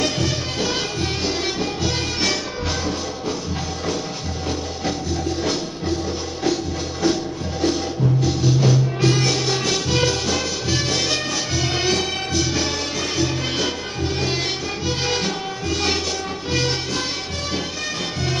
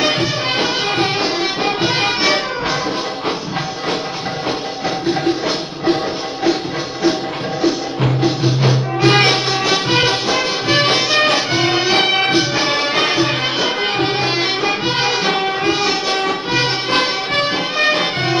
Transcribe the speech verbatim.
(no speech)